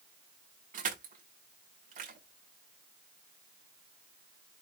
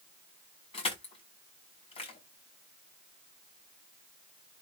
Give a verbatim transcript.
(no speech)